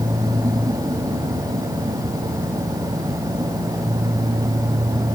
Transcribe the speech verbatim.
(no speech)